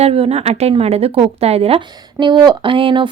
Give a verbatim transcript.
ಇಂಟರ್ವ್ಯೂನ attend ಮಾಡೋದಕ್ಕೆ ಹೋಗ್ತಾ ಇದ್ದೀರಾ, ನೀವು ಏನು